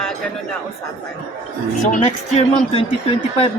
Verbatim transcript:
Uh, ganun na usapan. So next year, ma'am, twenty twenty-five,